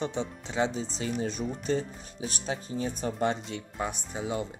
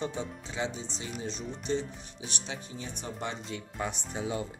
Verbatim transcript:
To tradycyjny żółty, lecz taki nieco bardziej pastelowy.